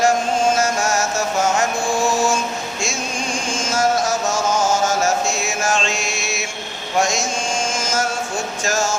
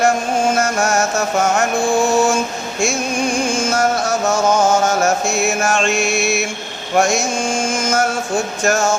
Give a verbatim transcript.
يعلمون ما تفعلون إن الأبرار لفي نعيم وإن الفجار